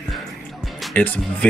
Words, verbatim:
It's very